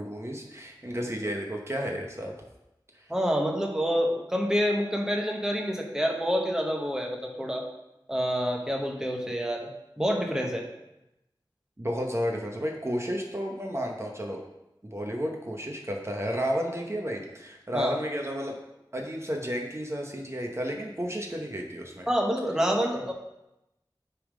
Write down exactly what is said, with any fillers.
Movies, इनका CGI देखो क्या है ऐसा। हाँ मतलब कंपेयर कंपैरिजन कर ही नहीं सकते यार, बहुत ही ज्यादा वो है मतलब थोड़ा अ, क्या बोलते हैं उसे यार, बहुत डिफरेंस है। बहुत ज्यादा डिफरेंस है भाई। कोशिश तो मैं मानता हूँ, चलो बॉलीवुड कोशिश करता है। रावण देखिए भाई, हाँ रावण में क्या था, मतलब अजीब सा जैंकी सा सीजीआई था, लेकिन कोशिश करी गई थी उसमें। हाँ मतलब रावण,